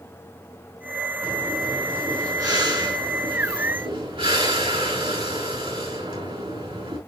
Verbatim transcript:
(no speech)